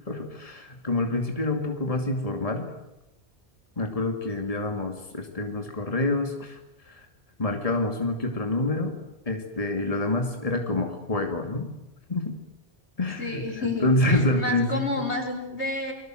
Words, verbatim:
Como al principio era un poco más informal, me acuerdo que enviábamos este, unos correos, marcábamos uno que otro número, este, y lo demás era como juego, ¿no? Sí, Entonces, al más principio... como más de